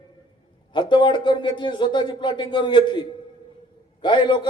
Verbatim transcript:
हद्दवाढ करून घेतली, स्वतःची प्लॉटिंग करून घेतली. काही लोक